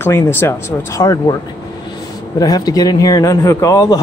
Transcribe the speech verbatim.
clean this out, so it's hard work. But I have to get in here and unhook all the